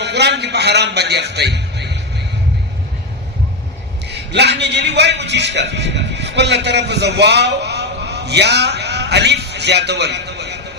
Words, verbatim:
قرآن کی پا حرام باندی اختی لحن جلی وائی وچیشتا قلنا طرف زواو یا الف زیادول